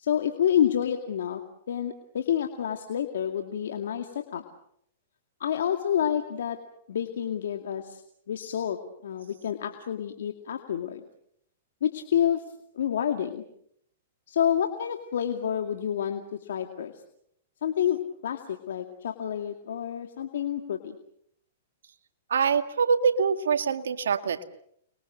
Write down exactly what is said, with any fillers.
So if we enjoy it enough, then taking a class later would be a nice setup. I also like that baking gave us result uh, we can actually eat afterward, which feels rewarding. So what kind of flavor would you want to try first? Something classic like chocolate or something fruity? I'd probably go for something chocolate.